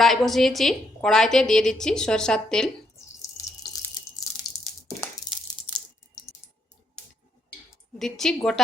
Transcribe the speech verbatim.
কড়াই বসিয়েছি, কড়াইতে দিয়ে দিচ্ছি সরষের তেল। দিচ্ছি গোটা